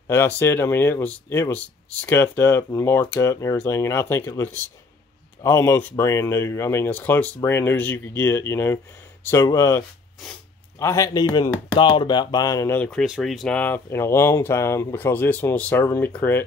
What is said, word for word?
And I said, I mean, it was it was scuffed up and marked up and everything, and I think it looks almost brand new. I mean, as close to brand new as you could get, you know. So uh, I hadn't even thought about buying another Chris Reeves knife in a long time because this one was serving me correct.